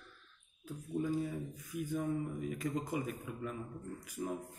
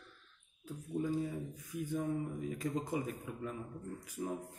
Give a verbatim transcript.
to w ogóle nie widzą jakiegokolwiek problemu. No,